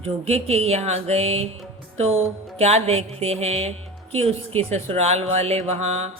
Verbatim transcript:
जोगे के यहाँ गए तो क्या देखते हैं कि उसके ससुराल वाले वहाँ